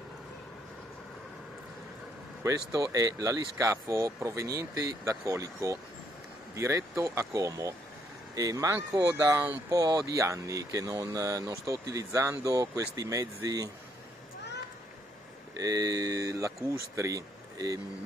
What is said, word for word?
Questo è l'aliscafo proveniente da Colico, diretto a Como, e manco da un po' di anni che non, non sto utilizzando questi mezzi eh, lacustri. Eh,